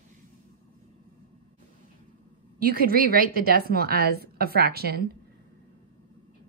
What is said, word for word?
You could rewrite the decimal as a fraction.